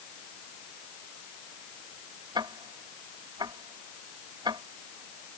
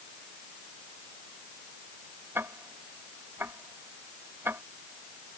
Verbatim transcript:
(no speech)